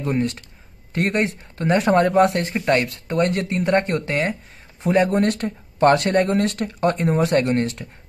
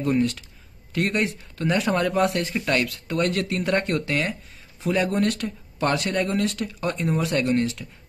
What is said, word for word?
Agonist. ठीक है guys, तो नेक्स्ट हमारे पास है इसके टाइप्स। तो गाइस ये तीन तरह के होते हैं, फुल एगोनिस्ट, पार्शियल एगोनिस्ट और इनवर्स एगोनिस्ट।